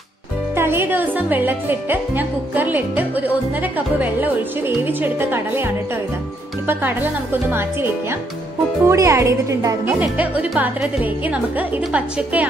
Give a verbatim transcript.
തലേ ദിവസം വെള്ളത്തിലിട്ട് ഞാൻ കുക്കറിലിട്ട് ഒരു ഒന്നര കപ്പ് വെള്ളം ഒഴിച്ച് വേവിച്ചെടുത്ത കടലയാണ് കേട്ടോ ഇത്. ഇപ്പൊ കടല നമുക്കൊന്ന് മാറ്റി വെക്കാം. ഉപ്പുകൂടി ആഡ് ചെയ്തിട്ടുണ്ടായിരുന്നു. എന്നിട്ട് ഒരു പാത്രത്തിലേക്ക് നമുക്ക് ഇത് പച്ചക്ക